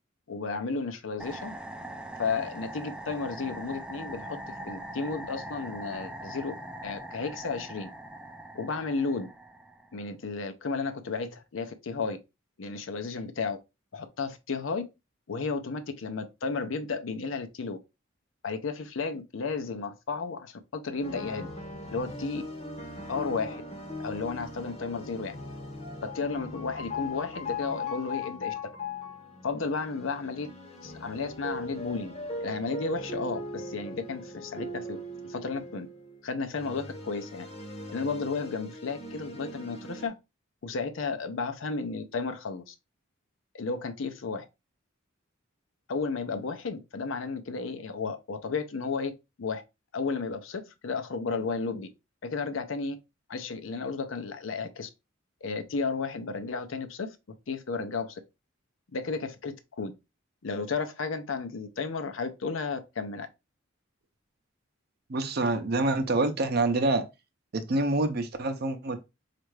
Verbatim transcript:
وبعمل له انيشاليزيشن، فنتيجه تايمر زيرو مود اتنين بتحط في التي مود اصلا زيرو كهيكسا عشرين، وبعمل لود من القيمه اللي انا كنت باعتها اللي هي في التي هاي الانيشاليزيشن بتاعه، بحطها في التي هاي، وهي اوتوماتيك لما التايمر بيبدا بينقلها للتي لو. بعد كده في فلاج لازم ارفعه عشان خاطر يبدا يعد اللي هو التي ار واحد، او اللي هو انا هستخدم تايمر زيرو يعني. فالتي ار لما يكون واحد يكون بواحد ده كده بقول له ايه ابدا اشتغل. فافضل بعمل بقى عمليه عمليه اسمها عمليه بولينج. العمليه دي وحشه اه بس يعني ده كان في ساعتها في الفتره اللي انا كنت خدنا فيها الموضوع كانت كويسه يعني، ان انا بفضل واقف جنب فلاج كده لغايه ما يترفع، وساعتها بفهم ان التايمر خلص اللي هو كان تي اف واحد. اول ما يبقى بواحد فده معناه ان كده ايه هو هو طبيعته ان هو ايه بواحد. اول لما يبقى بصفر كده اخرج بره الوايل لوب دي، بعد كده ارجع تاني ايه معلش اللي انا قصده كان لا اعكسه، تي ار واحد برجعه تاني بصفر والتي اف برجعه بصفر. ده كده كفكره الكود. لو تعرف حاجه انت عن التايمر حابب تقولها كمل. بص زي ما انت قلت احنا عندنا اتنين مود بيشتغل فيهم